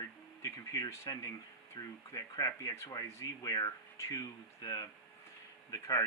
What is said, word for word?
the computer sending through that crappy X Y Z ware to the the card.